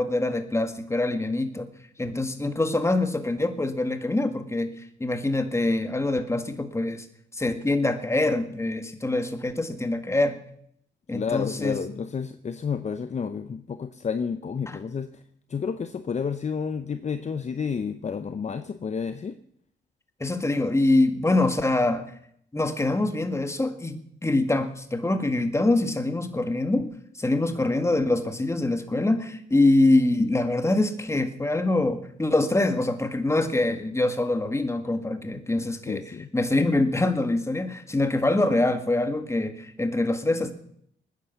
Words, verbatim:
no era de plástico, era livianito. Entonces, incluso más me sorprendió pues verle caminar, porque imagínate, algo de plástico pues se tiende a caer, eh, si tú le sujetas se tiende a caer. Claro, claro. Entonces, Entonces, eso me parece como que un poco extraño e incógnito. Entonces, yo creo que esto podría haber sido un triple hecho así de paranormal, se podría decir. eso te digo, y bueno, o sea, nos quedamos viendo eso y gritamos, te juro que gritamos y salimos corriendo, salimos corriendo de los pasillos de la escuela y la verdad es que fue algo, los tres, o sea, porque no es que yo solo lo vi, ¿no? Como para que pienses Sí, que sí. me estoy inventando la historia, sino que fue algo real, fue algo que entre los tres